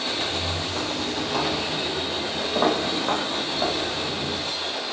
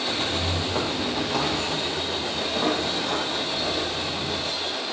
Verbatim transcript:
(no speech)